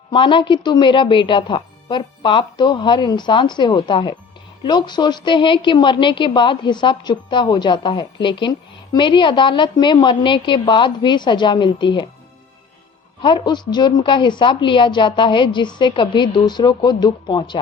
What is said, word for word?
माना कि तू मेरा बेटा था, पर पाप तो हर इंसान से होता है। लोग सोचते हैं कि मरने के बाद हिसाब चुकता हो जाता है, लेकिन मेरी अदालत में मरने के बाद भी सजा मिलती है। हर उस जुर्म का हिसाब लिया जाता है जिससे कभी दूसरों को दुख पहुंचा।